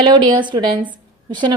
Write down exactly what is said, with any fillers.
Hello dear students, Mission